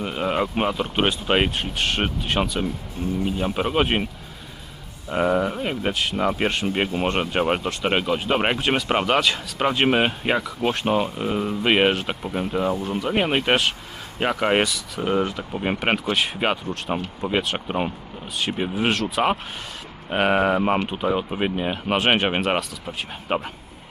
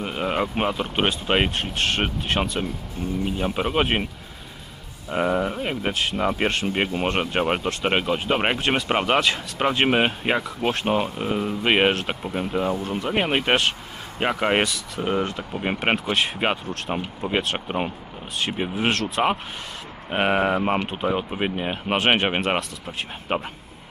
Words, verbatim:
akumulator, który jest tutaj, czyli trzy tysiące miliamperogodzin. Jak widać, na pierwszym biegu może działać do czterech godzin. Dobra, jak będziemy sprawdzać? Sprawdzimy, jak głośno wyje, że tak powiem, to urządzenie, no i też jaka jest, że tak powiem, prędkość wiatru, czy tam powietrza, którą z siebie wyrzuca. Mam tutaj odpowiednie narzędzia, więc zaraz to sprawdzimy. Dobra.